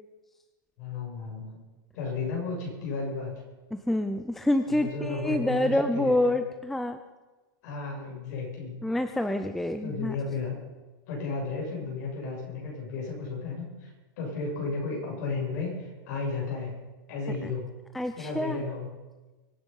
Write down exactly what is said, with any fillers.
कर दी ना वो चिट्ठी वाली बात। हम्म, वो जो चिट्ठी रबड़ की इधर चिट्ठी रहती है। बोट, हाँ। हाँ एग्जैक्टली। मैं समझ गई। तो हाँ। दुनिया पे रा- बट याद रहे फिर दुनिया पे राज करने का जब भी ऐसा कुछ होता है ना, तो फिर कोई ना कोई अपर एंड में आ ही जाता है एज ए हीरो, चाहे आप अच्छा। विलन हो।